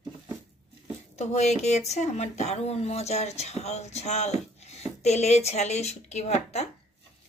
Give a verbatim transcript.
তো হয়ে গিয়েছে আমার দারুণ মজার ঝাল ঝাল তেলে ঝালে শুটকি ভর্তা।